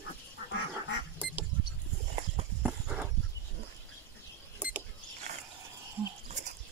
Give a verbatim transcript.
(no speech)